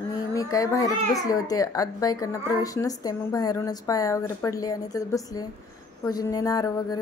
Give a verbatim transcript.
आणि मी काय बाहेरच बसले होते, आत बायकांना प्रवेश नसते, मग बाहेरूनच पाया वगैरे पडले आणि तिथं बसले. फौजींनी नारळ वगैरे